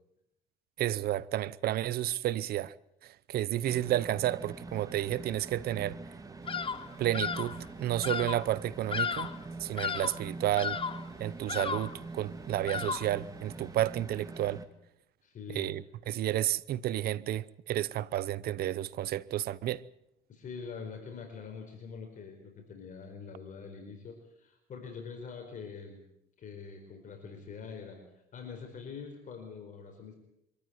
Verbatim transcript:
Exactamente, para mí eso es felicidad, que es difícil de alcanzar porque como te dije, tienes que tener plenitud no solo en la parte económica, sino en la espiritual, en tu salud, con la vida social, en tu parte intelectual. Sí, Eh, porque si eres inteligente, eres capaz de entender esos conceptos también. sí, la verdad que me aclara muchísimo lo que, lo que tenía en la duda del inicio, porque yo pensaba que, que como que la felicidad era, ah, me hace feliz cuando abrazo a mis